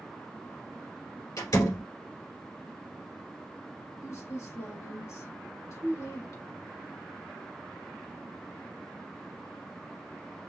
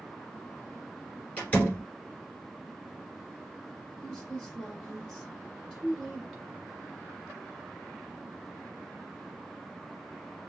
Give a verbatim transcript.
Useless lines. Too late.